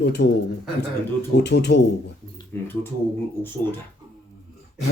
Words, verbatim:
Uthuthungu uthuthungu uthuthungu ukusutha